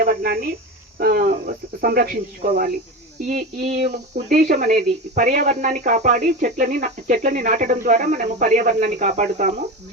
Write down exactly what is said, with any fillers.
పర్యావరణాన్ని సంరక్షించుకోవాలి. ఈ ఈ ఉద్దేశం అనేది పర్యావరణాన్ని కాపాడి చెట్లని చెట్లని నాటడం ద్వారా మనము పర్యావరణాన్ని కాపాడుతాము.